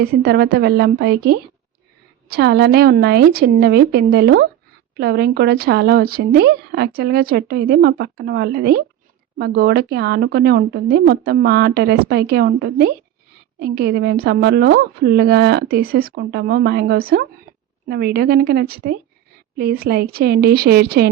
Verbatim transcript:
వేసిన తర్వాత వెళ్ళాం పైకి. చాలానే ఉన్నాయి చిన్నవి పిందెలు, ఫ్లవరింగ్ కూడా చాలా వచ్చింది. యాక్చువల్గా చెట్టు ఇది మా పక్కన వాళ్ళది, మా గోడకి ఆనుకొని ఉంటుంది, మొత్తం మా టెర్రస్ పైకే ఉంటుంది. ఇంక ఇది మేము సమ్మర్లో ఫుల్గా తీసేసుకుంటాము మ్యాంగోస్. నా వీడియో కనుక నచ్చితే ప్లీజ్ లైక్ చేయండి, షేర్ చేయండి.